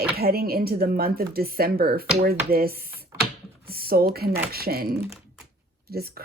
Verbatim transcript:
heading into the month of December for this soul connection. It is